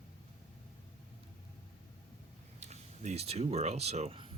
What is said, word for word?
These two were also